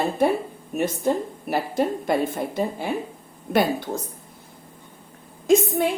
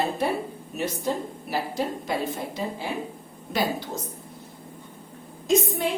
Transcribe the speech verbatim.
xanthan, Newstone, nekton, पेरिफेटन and benthos. इसमें